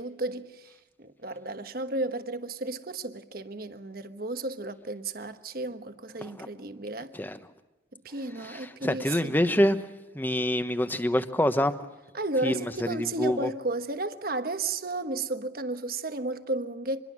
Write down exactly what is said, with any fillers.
tutto di... Guarda, lasciamo proprio perdere questo discorso perché mi viene un nervoso solo a pensarci, è un qualcosa di incredibile. Pieno. È pieno, è Senti, tu pienissimo. invece mi, mi consigli qualcosa? Allora, se Film, ti serie consiglio T V? qualcosa, in realtà adesso mi sto buttando su serie molto lunghe